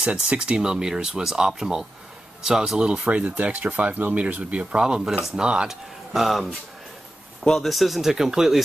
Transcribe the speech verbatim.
said sixty millimeters was optimal. So I was a little afraid that the extra five millimeters would be a problem, but it's not. Um, well, this isn't a completely